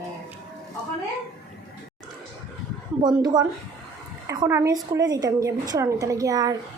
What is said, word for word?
বন্ধুগণ এখন আমি স্কুলে যেতাম গিয়ে বিছড়া নিতে লাগে আর